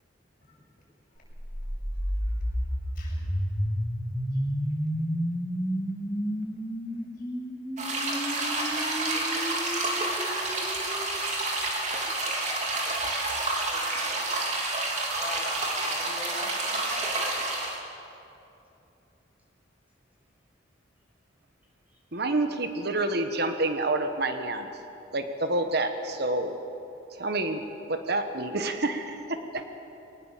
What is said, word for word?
Mine keep literally jumping out of my hand, like the whole deck, so tell me what that means.